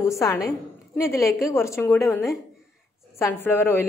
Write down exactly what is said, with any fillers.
ലൂസാണ്. ഇനി ഇതിലേക്ക് കുറച്ചും കൂടെ ഒന്ന് സൺഫ്ലവർ ഓയിൽ